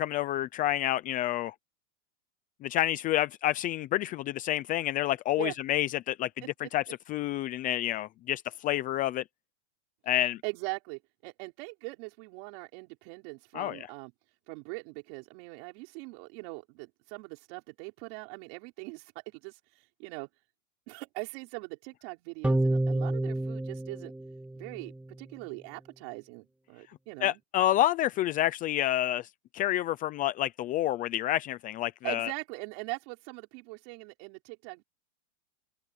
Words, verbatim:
coming over, trying out, you know, the Chinese food. I've I've seen British people do the same thing, and they're, like, Yeah. always amazed at the like, the different types of food and then, you know, just the flavor of it. And Exactly, and and thank goodness we won our independence Oh, from, yeah. um, from Britain because, I mean, have you seen, uh, you know, the some of the stuff that they put out? I mean, everything is, like, just, you know I've seen some of the TikTok videos, and a a lot of their food just isn't very particularly appetizing, but, you Uh, know. a lot of their food is actually, uh, s carryover from, li like, the war where the ration and everything, like the Exactly, and and that's what some of the people were saying in the in the TikTok